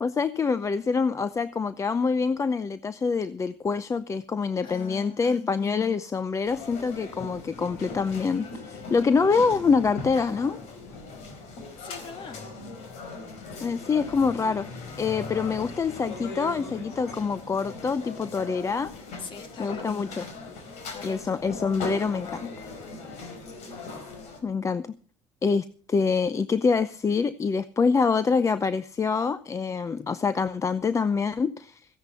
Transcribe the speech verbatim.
Vos sabés que me parecieron, o sea, como que va muy bien con el detalle del, del cuello, que es como independiente, el pañuelo y el sombrero, siento que como que completan bien. Lo que no veo es una cartera, ¿no? Sí, es verdad. Eh, sí, es como raro. Eh, pero me gusta el saquito, el saquito como corto, tipo torera, Sí, está me gusta bueno. mucho. Y el, so- el sombrero me encanta, me encanta. Este, ¿y qué te iba a decir? Y después la otra que apareció, eh, o sea, cantante también.